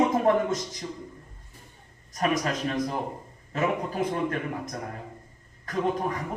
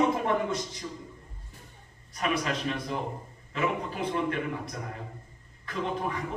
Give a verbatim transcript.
고통받는 것이죠. 삶을 사시면서 여러분 고통스러운 때를 맞잖아요. 그 고통 한